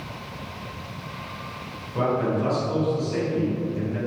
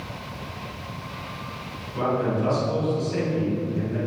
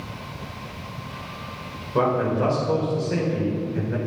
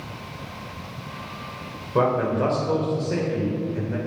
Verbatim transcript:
Guarda il tasto senti